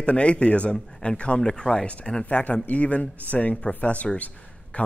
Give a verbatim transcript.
in atheism and come to Christ. And in fact, I'm even seeing professors